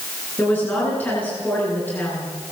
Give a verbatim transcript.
There was not a tennis court in the town.